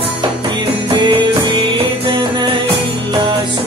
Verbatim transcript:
(no speech)